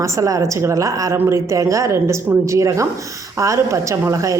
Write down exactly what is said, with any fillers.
மசாலா அரைச்சிக்கிடலாம். அரை முறி தேங்காய், ரெண்டு ஸ்பூன் ஜீரகம், ஆறு பச்சை மிளகாய்